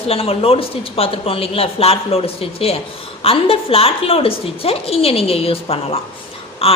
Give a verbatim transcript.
நம்ம load stitch பார்த்துருக்கோம் இல்லைங்களா, ஃப்ளாட் லோடு ஸ்டிச்சு, அந்த ஃப்ளாட் லோடு ஸ்டிச்சை இங்கே நீங்கள் யூஸ் பண்ணலாம்.